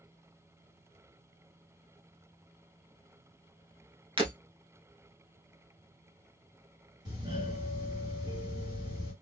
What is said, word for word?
(no speech)